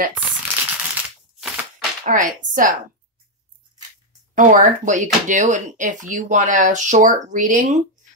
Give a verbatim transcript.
It's all right. So, or what you could do, and if you want a short reading